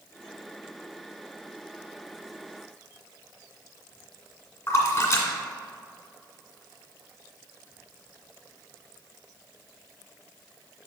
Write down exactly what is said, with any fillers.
(no speech)